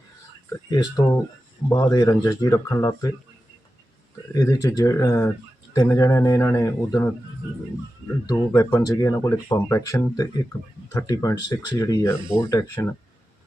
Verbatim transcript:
ਤੇ ਇਸ ਤੋਂ ਬਾਅਦ ਇਹ ਰੰਜਿਸ਼ ਜੀ ਰੱਖਣ ਲੱਗ ਪਏ। ਤੇ ਇਹਦੇ 'ਚ ਜ ਤਿੰਨ ਜਣਿਆਂ ਨੇ ਇਹਨਾਂ ਨੇ ਉੱਦਣ ਦੋ ਵੈਪਨ ਸੀਗੇ ਇਹਨਾਂ ਕੋਲ, ਇੱਕ ਪੰਪ ਐਕਸ਼ਨ ਅਤੇ ਇੱਕ ਥਰਟੀ ਪੁਆਇੰਟ ਸਿਕਸ ਜਿਹੜੀ ਹੈ ਬੋਲਟ ਐਕਸ਼ਨ